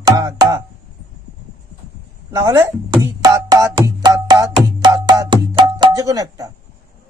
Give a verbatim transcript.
গা গা, না হলে ধি তা তা ধি তা তা ধি তা তা ধি তা তা, যে কোনো একটা।